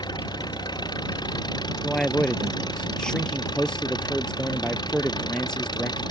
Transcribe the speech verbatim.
So I avoided them, shrinking close to the curbstone, and by furtive glances directed